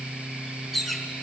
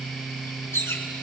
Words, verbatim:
(no speech)